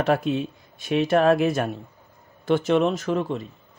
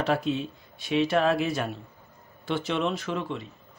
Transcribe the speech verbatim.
টা কি সেইটা আগে জানি। তো চলুন শুরু করি।